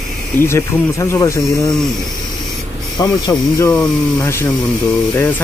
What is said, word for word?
이 제품 산소 발생기는 화물차 운전하시는 분들의